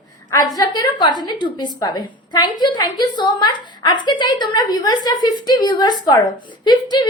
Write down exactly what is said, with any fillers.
আজরাকেরও কটনের two piece পাবে। Thank you thank you so much. আজকে চাই তোমরা ভিউয়ার্সটা ফিফটি ভিউয়ার্স করো, ফিফটি